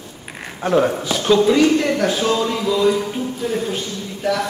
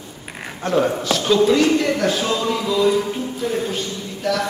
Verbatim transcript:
Allora, scoprite da soli voi tutte le possibilità